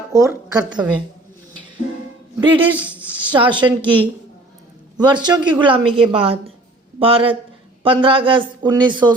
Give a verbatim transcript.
और कर्तव्य। ब्रिटिश शासन की वर्षों की गुलामी के बाद भारत पंद्रह अगस्त उन्नीस सौ